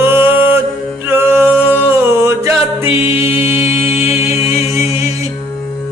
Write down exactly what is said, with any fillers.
জাতি।